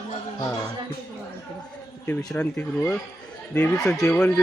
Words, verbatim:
हां ते विश्रांतीगृह. देवीचं जेवण